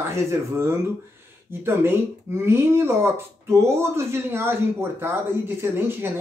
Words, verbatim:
está reservando. E também mini lotes, todos de linhagem importada e de excelente genética.